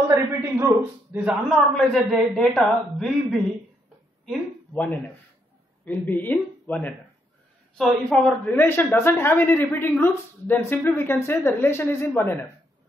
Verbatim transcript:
the repeating groups, this unnormalized data will be in one N F. Will be in one N F. So if our relation doesn't have any repeating groups, then simply we can say the relation is in one N F.